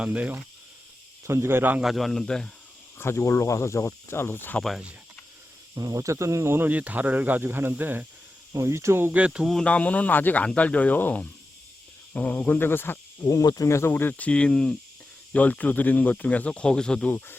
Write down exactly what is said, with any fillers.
왔네요. 전지가위를 안 가져왔는데 가지고 올라가서 저거 잘라서 잡아야지. 어, 어쨌든 오늘 이 달을 가지고 하는데 어, 이쪽에 두 나무는 아직 안 달려요. 어, 근데 그 온 것 중에서 우리 지인 열주 드린 것 중에서 거기서도